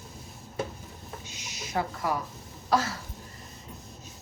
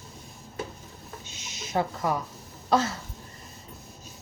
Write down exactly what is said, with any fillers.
Şaka. Ah.